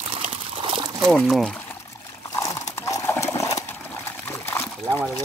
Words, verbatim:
Oh no.